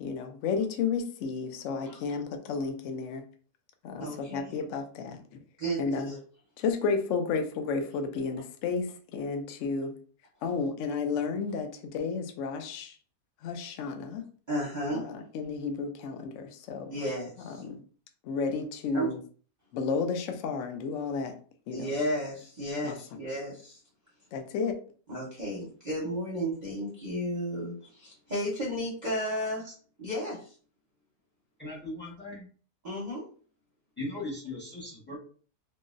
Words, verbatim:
you know, ready to receive, so I can put the link in there. Uh, so happy Okay. about that. Good, And uh, good. just grateful, grateful, grateful to be in the space and to, oh, and I learned that today is Rosh Hashanah Uh-huh. uh, in the Hebrew calendar. So Yes. um, ready to blow the shofar and do all that, you know. Yes, yes, Awesome. yes. That's it. Okay. Good morning. Thank you. Hey, Tanika. Yes. Can I do one thing? Mm-hmm. You know it's your sister's birthday.